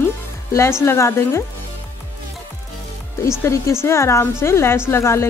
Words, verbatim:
Lace लगा देंगे। तो इस तरीके से आराम से लैस लगा लेंगे।